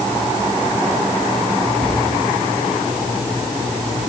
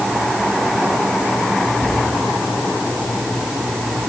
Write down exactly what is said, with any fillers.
(no speech)